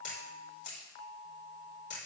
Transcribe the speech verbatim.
(no speech)